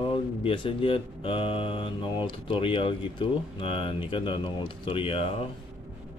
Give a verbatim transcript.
biasanya dia uh, nongol tutorial gitu. Nah ini kan udah nongol tutorial.